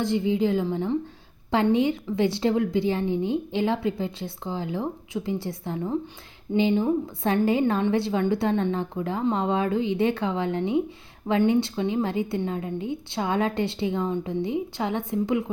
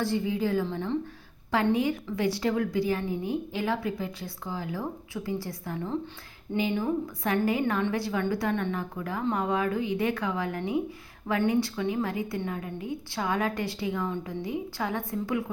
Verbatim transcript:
ఈ వీడియోలో మనం పన్నీర్ వెజిటబుల్ బిర్యానీని ఎలా ప్రిపేర్ చేసుకోవాలో చూపించేస్తాను. నేను సండే నాన్ వెజ్ వండుతానన్నా కూడా మా వాడు ఇదే కావాలని వండించుకొని మరీ తిన్నాడండి. చాలా టేస్టీగా ఉంటుంది, చాలా సింపుల్.